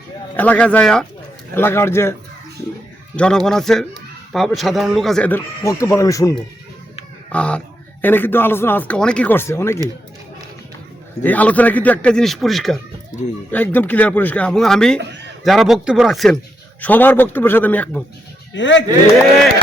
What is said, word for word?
এলাকায় যায় এলাকার যে জনগণ আছে সাধারণ লোক আছে এদের বক্তব্য আমি শুনবো। আর এনে কিন্তু আলোচনা আজকে অনেকেই করছে, অনেকেই এই আলোচনায় কিন্তু একটা জিনিস পরিষ্কার, একদম ক্লিয়ার পরিষ্কার, এবং আমি যারা বক্তব্য রাখছেন সবার বক্তব্যের সাথে আমি একমত।